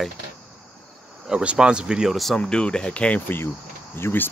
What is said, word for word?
a response video to some dude that had came for you. You respond.